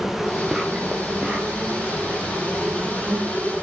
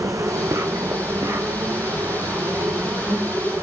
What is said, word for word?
(no speech)